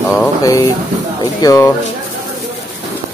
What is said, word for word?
Okay, thank you.